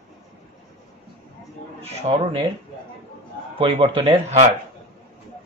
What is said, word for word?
সরণের পরিবর্তনের হার।